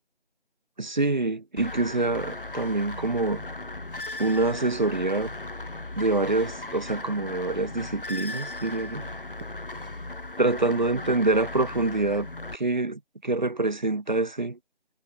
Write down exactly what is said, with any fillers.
Sí, y que sea también como una asesoría de varias, o sea, como de varias disciplinas, diría yo, tratando de entender a profundidad qué, qué representa ese,